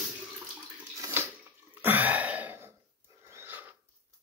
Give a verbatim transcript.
(no speech)